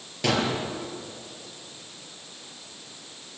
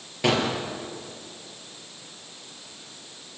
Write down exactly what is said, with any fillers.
(no speech)